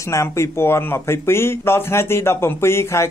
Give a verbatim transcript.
năm pi pon mà phải pi đo ngày ti đập bầm pi khai